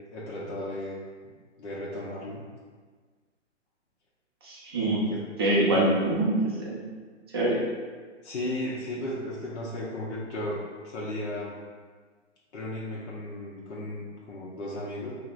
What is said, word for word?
he tratado de, de retomarlo. Como Sí, que pero igual, no, no sé, chévere. sí, sí, pues es que no sé, como que yo solía reunirme con, con como dos amigos